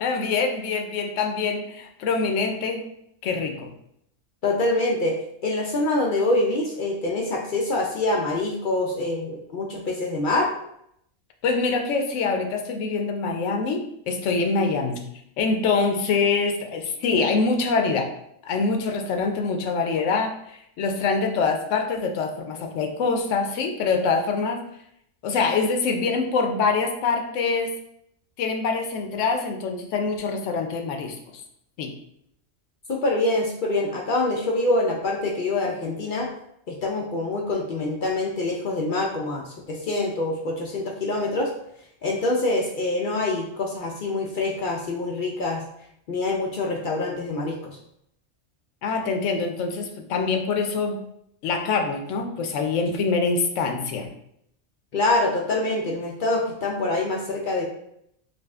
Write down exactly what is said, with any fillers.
Bien, bien, bien, también prominente. Qué rico. Totalmente. En la zona donde vos vivís, eh, ¿tenés acceso así a mariscos, eh, muchos peces de mar? Pues mira que sí, ahorita estoy viviendo en Miami, estoy en Miami. Entonces, sí, hay mucha variedad. Hay muchos restaurantes, mucha variedad. Los traen de todas partes, de todas formas. Aquí hay costas, sí, pero de todas formas, o sea, es decir, vienen por varias partes, tienen varias entradas, entonces hay muchos restaurantes de mariscos. Sí. Súper bien, súper bien. Acá donde yo vivo, en la parte que vivo de Argentina, estamos como muy continentalmente lejos del mar, como a setecientos, ochocientos kilómetros. Entonces eh, no hay cosas así muy frescas y muy ricas, ni hay muchos restaurantes de mariscos. Ah, te entiendo. Entonces, también por eso la carne, ¿no? Pues ahí en primera instancia. Claro, totalmente. Los estados que están por ahí más cerca de